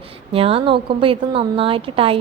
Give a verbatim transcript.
ഞാൻ നോക്കുമ്പോൾ ഇത് നന്നായിട്ട് ടൈറ്റ്